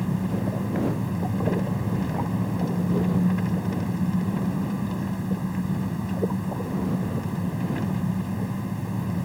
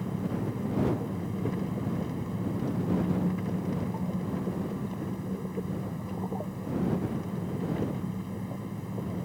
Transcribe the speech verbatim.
(no speech)